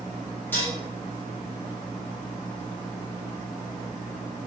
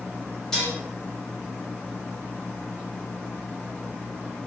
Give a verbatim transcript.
(no speech)